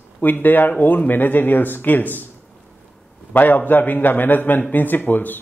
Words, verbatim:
with their own managerial skills by observing the management principles